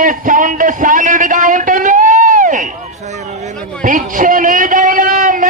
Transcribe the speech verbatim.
Sound solid గా ఉంటుంది. Pitch నీదైనా